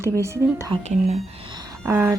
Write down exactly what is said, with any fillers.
বেশি দিন থাকেন না। আর